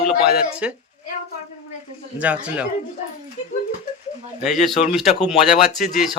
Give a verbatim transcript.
গুলো পাওয়া যাচ্ছে। যাও চলে যাও। এই যে শর্মিষ্ঠা খুব মজা পাচ্ছে যে